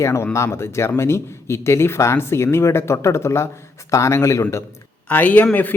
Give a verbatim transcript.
ാണ് ഒന്നാമത്. Germany, Italy, France എന്നിവയുടെ തൊട്ടടുത്തുള്ള സ്ഥാനങ്ങളിലുണ്ട്. I M F